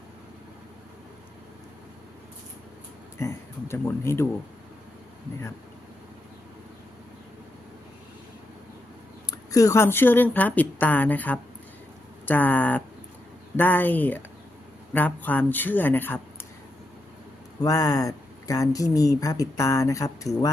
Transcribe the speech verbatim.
ผมจะหมุนให้ดูนะครับคือความเชื่อเรื่องพระปิดตานะครับจะได้รับความเชื่อนะครับว่าการที่มีพระปิดตานะครับถือว่า